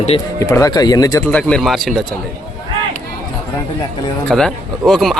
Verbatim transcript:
అంటే ఇప్పటిదాకా ఎన్ని జతల దాకా మీరు మార్చిండొచ్చు అండి కదా? ఒక